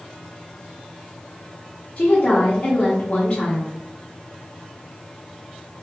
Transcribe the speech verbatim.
She had died and left one child.